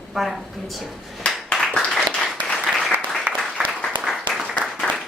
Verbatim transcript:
Пара ключів.